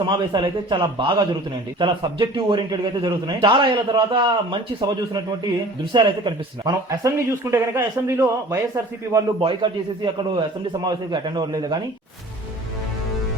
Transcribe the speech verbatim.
సమావేశాలు అయితే చాలా బాగా జరుగుతున్నాయండి. చాలా సబ్జెక్టివ్ ఓరియంటెడ్ గా అయితే జరుగుతున్నాయి. చాలా ఏళ్ల తర్వాత మంచి సభ చూసినటువంటి దృశ్యాలు అయితే కనిపిస్తున్నాయి. మనం అసెంబ్లీ చూసుకుంటే కనుక అసెంబ్లీలో వైఎస్ఆర్సీపీ వాళ్ళు బాయ్కాట్ చేసేసి అక్కడ అసెంబ్లీ సమావేశానికి అటెండ్ అవ్వలేదు. కానీ